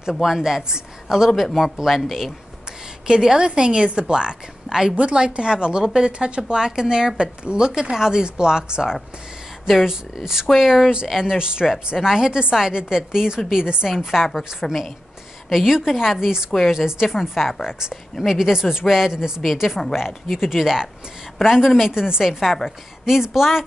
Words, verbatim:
the one that's a little bit more blendy. Okay, the other thing is the black. I would like to have a little bit of touch of black in there, but look at how these blocks are. There's squares and there's strips, and I had decided that these would be the same fabrics for me. Now you could have these squares as different fabrics. Maybe this was red and this would be a different red. You could do that. But I'm going to make them the same fabric. These black